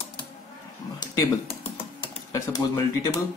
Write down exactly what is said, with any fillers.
table. Let's suppose multi table.